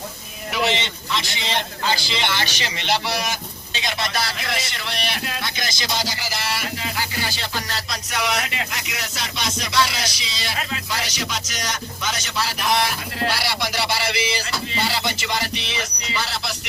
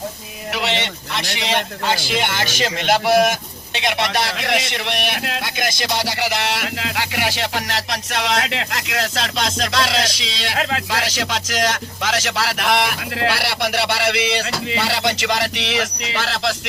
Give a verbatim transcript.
आठशे आठशे आठशे मिलाप अकराशे रुपये अकराशे बाद अकरा दहा अकराशे पन्नास पंचावन्न अकरा साठ पासष्ट बाराशे बाराशे पाच बाराशे बारा दहा बारा पंधरा बारा वीस बारा पंचवीस बारा तीस बारा पस्तीस